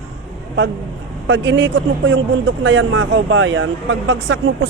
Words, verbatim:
Pag, pag inikot mo po yung bundok na yan mga kaubayan, pagbagsak mo po